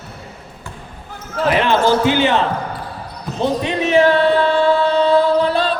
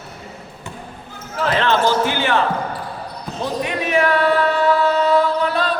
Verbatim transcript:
来了，蒙提利亚，蒙提利亚，完了。